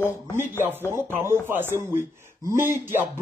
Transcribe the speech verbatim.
media for mo pa mo fa asem we media